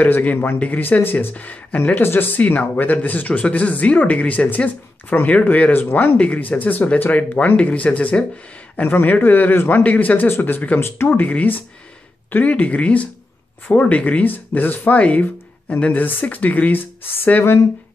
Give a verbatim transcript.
is again one degree Celsius. And let us just see now whether this is true. So this is zero degree Celsius. From here to here is one degree Celsius. So let's write one degree Celsius here. And from here to here is one degree Celsius. So this becomes two degrees, three degrees, four degrees. This is five. And then this is six degrees, seven,